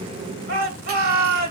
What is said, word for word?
(no speech)